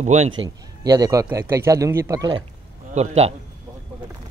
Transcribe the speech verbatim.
भुवन सिंह, यह देखो कैसा लुंगी पकड़े, कुर्ता।